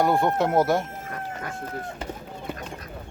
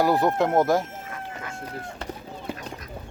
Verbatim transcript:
Luzów te młode?